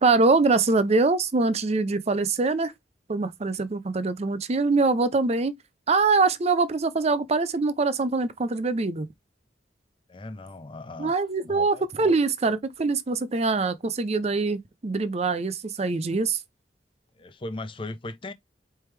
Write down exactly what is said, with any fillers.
Parou, graças a Deus, antes de, de falecer, né? Foi uma falecer por conta de outro motivo. E meu avô também. Ah, eu acho que meu avô precisou fazer algo parecido no coração também por conta de bebida. É, não. A, a- Mas isso o- eu fico feliz, cara. Eu fico feliz que você tenha conseguido aí driblar isso, sair disso. foi, mas foi, foi tempo.